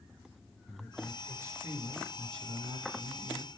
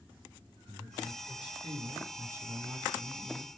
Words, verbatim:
Extreme, next one or two.